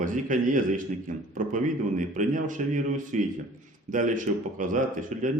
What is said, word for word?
Зікані язичники, проповідувані, прийнявши віру у світі, далі щоб показати, що для